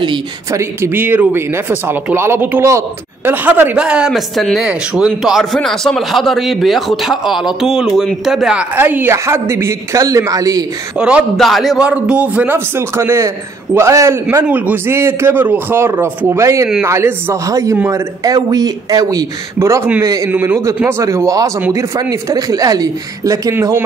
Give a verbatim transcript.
فريق كبير وبينافس على طول على بطولات. الحضري بقى ما استناش، وانتوا عارفين عصام الحضري بياخد حقه على طول ومتابع اي حد بيتكلم عليه. رد عليه برضه في نفس القناه وقال مانويل جوزيه كبر وخرف وباين عليه الزهايمر قوي قوي، برغم انه من وجهه نظري هو اعظم مدير فني في تاريخ الاهلي، لكن هو